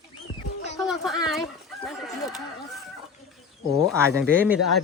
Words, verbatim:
เขาว่าเขาอายนั่งกับหมดโอ้อายจังเด้มีแต่อาย